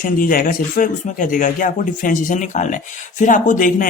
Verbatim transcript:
दी जाएगा सिर्फ उसमें कह देगा कि आपको डिफरेंशिएशन निकालना है। फिर आपको देखना है